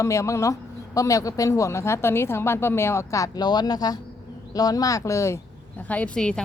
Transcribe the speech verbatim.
ป้าแมวบ้างเนาะป้าแมวก็เป็นห่วงนะคะตอนนี้ทางบ้านป้าแมวอากาศร้อนนะคะร้อนมากเลยนะคะ เอฟ ซี